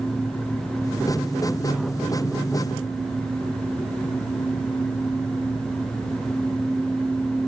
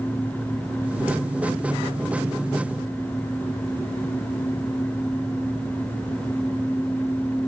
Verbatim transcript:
(no speech)